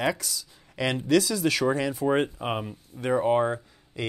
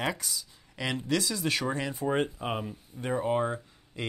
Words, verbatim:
X, and this is the shorthand for it. Um, there are a